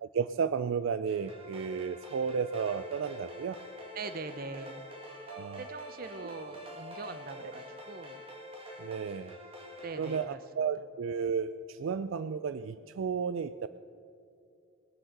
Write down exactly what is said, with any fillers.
아 역사박물관이 그 서울에서 떠난다고요? 네네네. 아. 세종시로 옮겨간다 그래 가지고 네. 네네. 그러면 아까 그렇습니다. 그 중앙박물관이 이촌에 있다